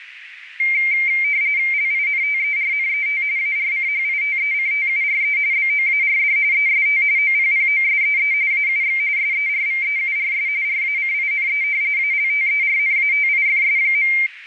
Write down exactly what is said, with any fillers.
(no speech)